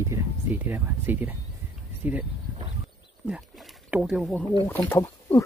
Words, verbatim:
See that? See that? See that? See that? Yeah. Go there. Oh, come, come.